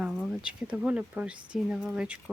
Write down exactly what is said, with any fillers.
Молочки доволі прості, невеличко.